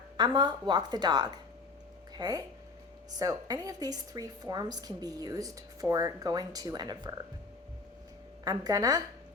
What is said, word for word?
Emma walked the dog. Okay, so any of these three forms can be used for going to and a verb. I'm gonna